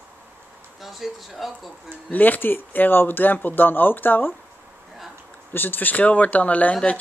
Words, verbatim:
Dan zitten ze ook op hun... Ligt die aerobedrempel dan ook daarop? Ja. Dus het verschil wordt dan alleen ja, dat